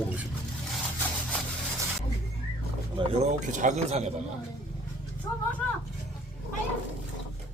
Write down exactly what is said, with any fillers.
이렇게 작은 상에다가